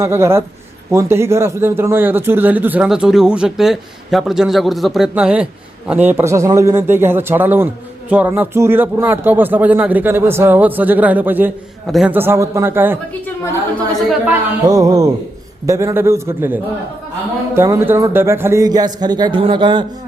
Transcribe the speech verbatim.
नका घरात. कोणतेही घर असू द्या मित्रांनो, एकदा चोरी झाली दुसऱ्यांदा चोरी होऊ शकते. हे आपलं जनजागृतीचा प्रयत्न आहे आणि प्रशासनाला विनंती आहे की ह्याचा छाडा लावून चोरांना चोरीला पूर्ण अटकाव बसला पाहिजे. नागरिकांनी पण सावध सजग राहिलं पाहिजे. आता ह्यांचा सावधपणा काय, हो हो डब्याना डबे उचकटलेले आहेत. त्यामुळे मित्रांनो डब्याखाली गॅस खाली काय ठेवू नका.